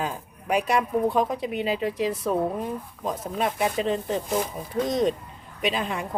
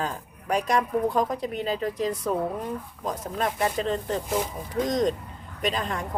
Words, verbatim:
ใบก้ามปูเขาก็จะมีไนโตรเจนสูงเหมาะสำหรับการเจริญเติบโตของพืชเป็นอาหารของ